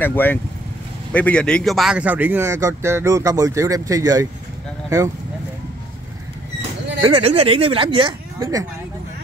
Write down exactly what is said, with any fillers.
đàng hoàng. Bây bây giờ điện cho ba cái sao điện đưa tao mười triệu đem xe về. Hiểu không? Đứng ra đứng ra điện đi, mày làm gì á? Đứng ra.